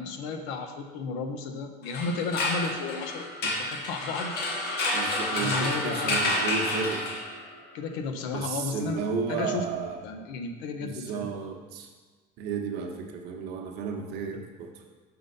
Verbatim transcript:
الثنائي بتاع عفروت ومروان موسى ده يعني هم تقريبا عملوا فوق العشر حاجات مع بعض كده كده بصراحه اه بس بس اللي انا هو محتاج اشوف يعني محتاج اجدد فاهم بالظبط، هي دي بقى الفكرة، فاهم؟ لو أنا فعلا محتاج أجرب برضه.